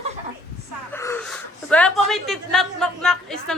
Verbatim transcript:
Kaya po may knock knock knock is na